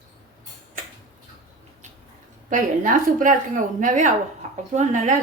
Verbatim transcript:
இப்போ எல்லாம் சூப்பராக இருக்குங்க. உண்மையாகவே அவ்வளோ நல்லா